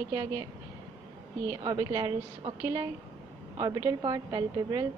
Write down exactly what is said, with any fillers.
क्या आ गया ये ऑर्बिक्युलरिस ओक्यूली, ऑर्बिटल पार्ट पैल्पेब्रल